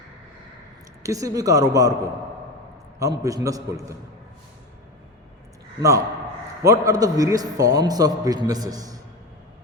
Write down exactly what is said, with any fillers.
किसी भी कारोबार को हम बिजनेस बोलते हैं. Now, what are the various forms of businesses?